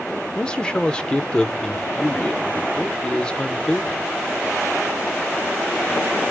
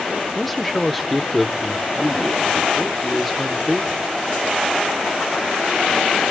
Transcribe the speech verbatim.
Isso chama-se gift of include, em português, mas bem